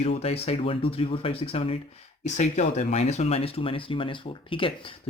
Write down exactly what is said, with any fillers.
Zero होता है, इस side one two three four five six seven eight, इस साइड क्या होता है minus one minus two minus three minus four, ठीक है। तो